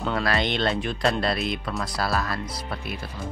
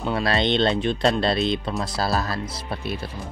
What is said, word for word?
mengenai lanjutan dari permasalahan seperti itu, teman.